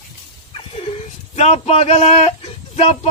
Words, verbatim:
सब पागल है, सब